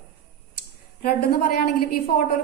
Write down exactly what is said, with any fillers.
red എന്ന് പറയുകയാണെങ്കിലും ഈ ഫോട്ടോയിൽ